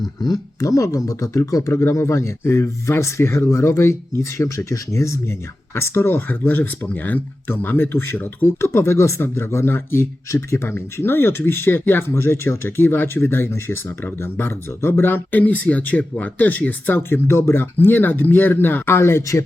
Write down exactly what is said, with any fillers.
Mhm. No mogą, bo to tylko oprogramowanie. W warstwie hardware'owej nic się przecież nie zmienia. A skoro o hardware'ze wspomniałem, to mamy tu w środku topowego Snapdragona i szybkie pamięci. No i oczywiście, jak możecie oczekiwać, wydajność jest naprawdę bardzo dobra. Emisja ciepła też jest całkiem dobra, nie nadmierna, ale ciepła.